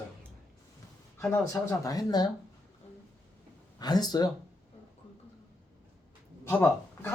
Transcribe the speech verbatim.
하나 상상 다 했나요? 안 했어요. 봐봐.